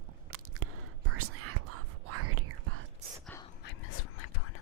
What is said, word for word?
Personally, I love wired earbuds. Um, I miss when my phone